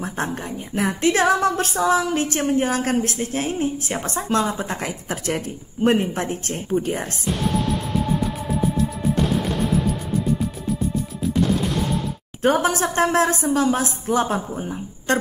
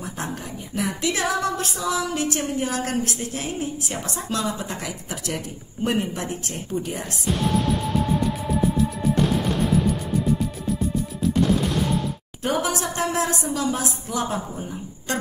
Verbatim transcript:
rumah tangganya. Nah, tidak lama berselang D C menjalankan bisnisnya ini. Siapa sangka malah petaka itu terjadi, menimpa D C Budiarsi. delapan September seribu sembilan ratus delapan puluh enam